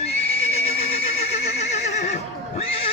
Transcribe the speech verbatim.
(no speech)